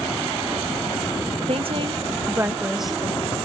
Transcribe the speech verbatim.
Painting, a bright burst.